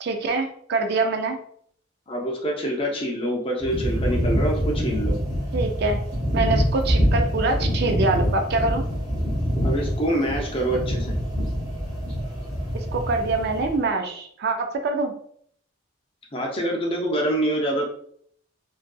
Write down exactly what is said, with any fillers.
ठीक है, कर दिया मैंने। अब उसका छिलका छील लो, ऊपर से छिलका निकल रहा है उसको छील लो। ठीक है, मैंने उसको छिलकर पूरा छील दिया आलू का। अब क्या करूं? अब इसको मैश करो अच्छे से। इसको कर दिया मैंने मैश। हाथ से कर दूं? हाथ से कर तो देखो गर्म नहीं हो ज्यादा।